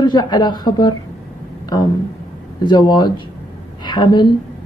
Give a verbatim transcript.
نرجع على خبر زواج حمل